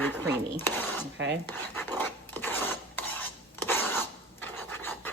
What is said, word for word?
creamy, okay?